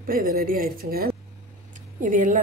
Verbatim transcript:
இப்போ இது ரெடி ஆயிடுச்சுங்க. இது எல்லாம்